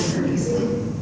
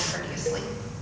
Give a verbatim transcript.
previously.